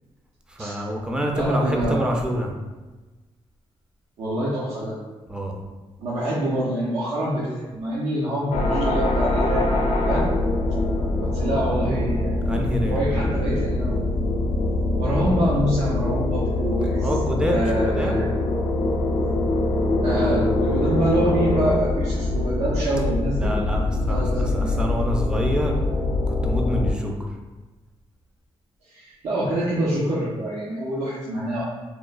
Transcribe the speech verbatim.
ف وكمان انا لا تامر بحب تامر ده عاشور يعني. والله تحفه ده. اه. انا بحبه برضه يعني مؤخرا بت... مع اني اللي هو مش طايق اكتر عليه فاهم. بس لا والله انهي راب؟ قريب حتى بقيت اللي انا مروان بقى موسى مروان بابلو اه، ويجز الجداد مش آه القدام. آه الجداد بقى اللي هو مين بقى يوسف ودبشه والناس لا دي. لا، بس لا لا أصل لا أصل انا وانا صغير كنت مدمن الجوكر. لا هو كده كده الجوكر يعني اول واحد سمعناه